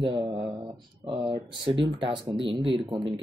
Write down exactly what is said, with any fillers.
இந்த schedule task வந்து எங்கே இருக்கும் அப்படின்னு